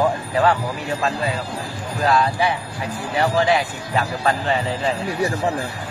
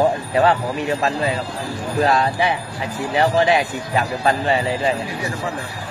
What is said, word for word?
แต่ว่าผมมีเดิมพันด้วยครับเพื่อได้อัดฉีดแล้วก็ได้อัดฉีดจากเดิมพันด้วยอะไรด้วยมีเรื่องเดิมพันเลย